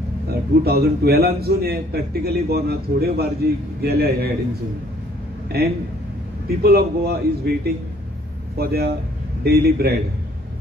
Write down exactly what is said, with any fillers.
Two thousand ट्वेल्वानसून हे practically बोना थोड्यो बार्जी गेल्या ह्या हेडींगसून and people of Goa is waiting for their daily bread.